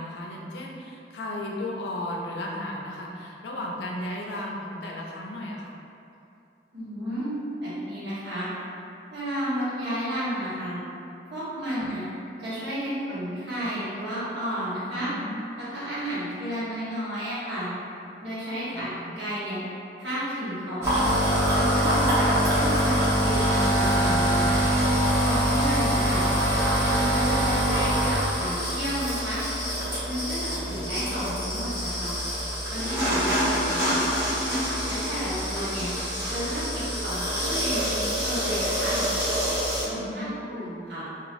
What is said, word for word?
นะคะอย่างเช่นไข่ตัวอ่อนหรืออาหารนะคะระหว่างการย้ายรังแต่ละครั้งหน่อยอะค่ะอืมแบบนี้นะคะเวลามดย้ายรังนะคะพวกมันน่ะจะช่วยกันขนไข่ตัวอ่อนนะคะอือฮึแล้วก็อาหารทีละน้อยๆอะค่ะโดยใช้ขากรรไกรเนี่ยคาบสิ่งของแล้วก็ทำการเชื่อมมันทีละอันนะคะพอมันนะคะมันก็จะใช้กับขนเขี้ยวนะคะมันก็จะขนได้สองส่วนนะคะมันก็จะได้แบบนี้และแต่ละตัวเนี่ยจะเลือกเก็บของตัวเองเป็นตัวเองค่ะ ตรงหน้าปุ่มค่ะ